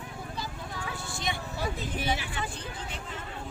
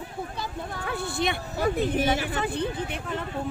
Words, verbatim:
Sao gì à? Sao gì để con nó cùng